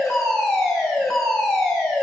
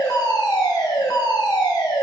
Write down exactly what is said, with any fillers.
(no speech)